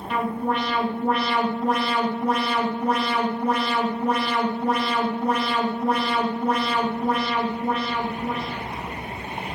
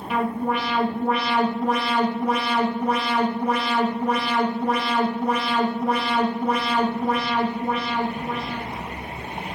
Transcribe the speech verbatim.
(no speech)